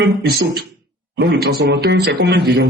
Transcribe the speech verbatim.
Il saute. Donc le transformateur, c'est comme un pigeon.